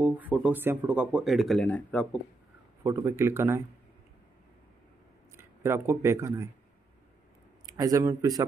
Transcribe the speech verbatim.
वो photo same photo को आपको ऐड कर लेना है। फिर आपको फ़ोटो पे क्लिक करना है, फिर आपको बैक आना है। ऐसे में फिर से